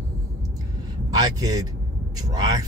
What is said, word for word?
I could drive